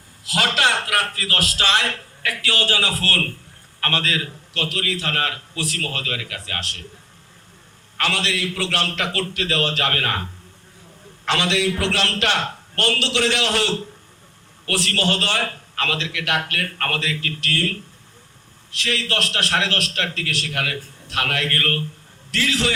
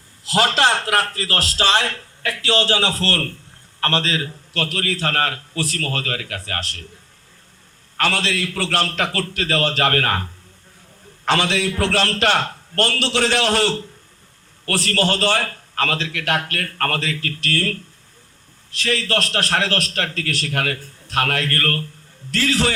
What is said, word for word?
হঠাৎ রাত্রি দশটায় একটি অজানা ফোন আমাদের কোতোয়ালি থানার ওসি মহোদয়ের কাছে আসে। আমাদের এই প্রোগ্রামটা করতে দেওয়া যাবে না, আমাদের এই প্রোগ্রামটা বন্ধ করে দেওয়া হোক। ওসি মহোদয় আমাদেরকে ডাকলেন, আমাদের একটি টিম সেই দশটা সাড়ে দশটার দিকে সেখানে থানায় গেল। দীর্ঘ